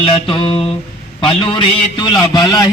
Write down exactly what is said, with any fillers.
పలు రీతుల బల